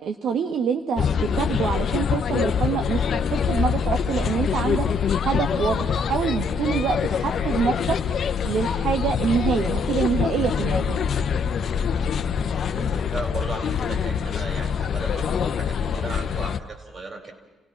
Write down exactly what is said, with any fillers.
الطريق اللي أنت بتاخده علشان توصل للقمة مش هتحس بمدى صعوبته، لأن أنت عندك هدف واضح. حاول طول الوقت تحفز نفسك للحاجة النهاية، النتيجة النهائية في الآخر.